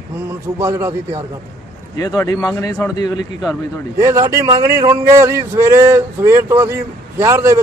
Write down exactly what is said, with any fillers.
ਹੁਣ ਮਨਸੂਬਾ ਜਿਹੜਾ ਅਸੀਂ ਤਿਆਰ ਕਰਦੇ। ਜੇ ਤੁਹਾਡੀ ਮੰਗ ਨਹੀਂ ਸੁਣਦੀ ਅਗਲੀ ਕੀ ਕਾਰਵਾਈ ਤੁਹਾਡੀ? ਜੇ ਸਾਡੀ ਮੰਗ ਨਹੀਂ ਸੁਣਨਗੇ ਅਸੀਂ ਸਵੇਰੇ ਸਵੇਰ ਤੋਂ ਅਸੀਂ ਸ਼ਹਿਰ ਦੇ